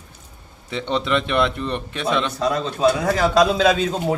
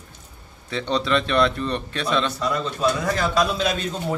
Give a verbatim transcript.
ਤੇ ਉਤਰਾ ਚਵਾ ਚੂ ਓਕੇ ਸਾਰਾ ਸਾਰਾ ਕੁਝ ਪਾ ਲੈਣਾ ਹੈ। ਕੱਲ ਨੂੰ ਮੇਰਾ ਵੀਰ ਕੋ